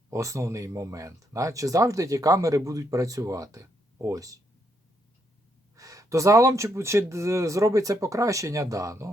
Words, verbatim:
основний момент. Да? Чи завжди ті камери будуть працювати? Ось. То загалом, чи, чи зробиться покращення? Да. Ну,